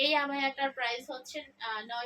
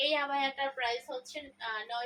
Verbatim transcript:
এই আবায়াটার প্রাইস হচ্ছে নয়